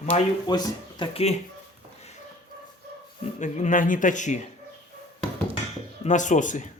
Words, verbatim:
маю ось такі нагнітачі, насоси.